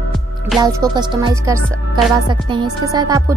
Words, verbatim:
Blouse को customise कर करवा सकते हैं। इसके साथ आपको